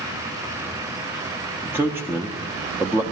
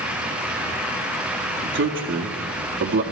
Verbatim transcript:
Coachman, a black